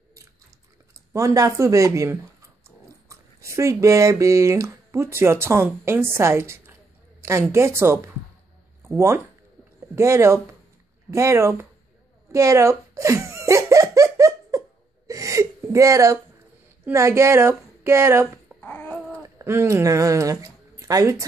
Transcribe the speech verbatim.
Wonderful baby. Sweet baby. Put your tongue inside and get up. One. Get up. Get up. Get up. Get up. Now get up. Get up. Mm. Are you tired?